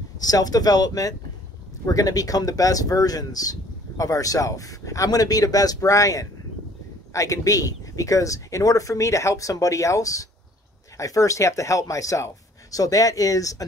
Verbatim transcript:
self-development. We're going to become the best versions of ourselves. I'm going to be the best Brian I can be, because in order for me to help somebody else, I first have to help myself. So that is